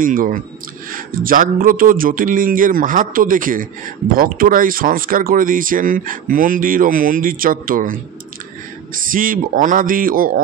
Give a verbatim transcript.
লিঙ্গ। জাগ্রত জ্যোতির্লিঙ্গের মাহাত্ম্য দেখে ভক্তরাই সংস্কার করে দিয়েছেন মন্দির ও মন্দির চত্বর। শিব অনাদি ও